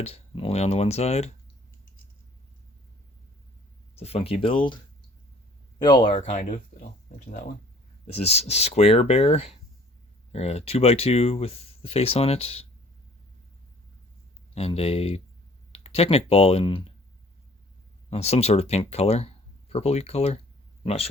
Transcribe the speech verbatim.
only on the one side. It's a funky build. They all are, kind of, but I'll mention that one. This is Square Bear. They're a two by two with the face on it. And a Technic ball in uh, some sort of pink color. Purpley color. I'm not sure.